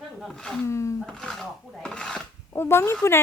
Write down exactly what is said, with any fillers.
โอ้บ่มีผู้ใด